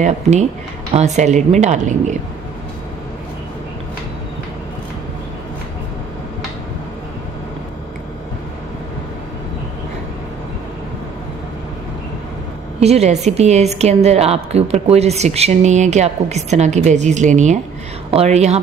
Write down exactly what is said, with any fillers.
अपनी सैलेड में डाल लेंगे। ये जो रेसिपी है इसके अंदर आपके ऊपर कोई रिस्ट्रिक्शन नहीं है कि आपको किस तरह की वेजीज लेनी है। और यहाँ